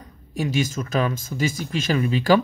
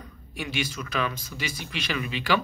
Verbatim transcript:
in these two terms. So this equation will become